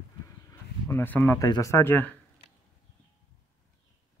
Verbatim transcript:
One są na tej zasadzie.